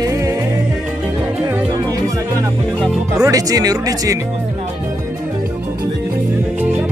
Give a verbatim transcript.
Rudi chini, rudi chini.